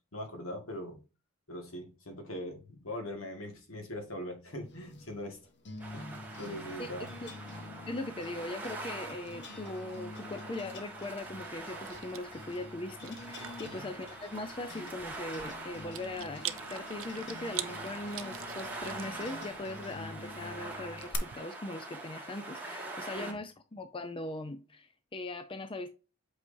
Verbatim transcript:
No me acordaba, pero, pero sí, siento que voy a volver, me, me, me inspiraste a volver, siendo esto. Sí, es, es lo que te digo, ya creo que eh, tu, tu cuerpo ya recuerda como que ciertos estímulos que tú ya tuviste y pues al final es más fácil como que eh, volver a ejercitarte y eso yo creo que a lo mejor en unos dos, tres meses ya puedes a empezar a ver otra vez resultados como los que tenías antes. O sea, ya no es como cuando eh, apenas habías